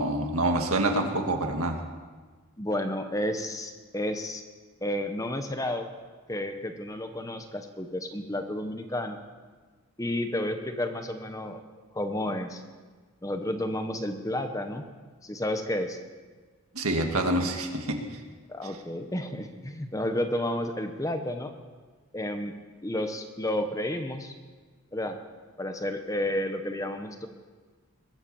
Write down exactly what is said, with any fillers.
No, no me suena tampoco para nada. Bueno, es, es eh, no me será que, que tú no lo conozcas porque es un plato dominicano y te voy a explicar más o menos cómo es. Nosotros tomamos el plátano, ¿sí sabes qué es? Sí, el plátano sí. Ah, ok. Nosotros tomamos el plátano, em, los, lo freímos, ¿verdad? Para hacer eh, lo que le llamamos